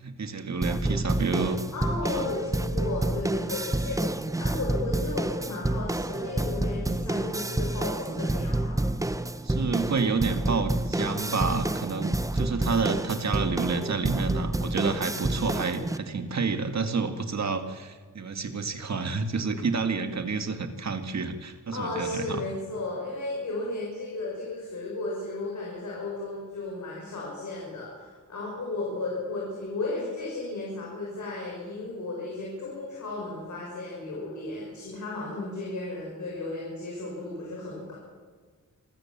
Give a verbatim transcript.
谢谢流量 ，peace out you。是会有点爆浆吧？可能就是他的他加了榴莲在里面呢、啊，我觉得还不错，还还挺配的。但是我不知道你们喜不喜欢，就是意大利人肯定是很抗拒，但是我觉得还是好。没错，因为榴莲这个这个水果，其实我感觉在欧洲就蛮少见的。然后我我我这我也是这些年才会在英国的一些中超能发现榴莲，其他好像他们这边人对榴莲的接受度不是很高。